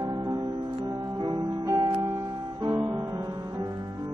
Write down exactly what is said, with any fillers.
(no speech)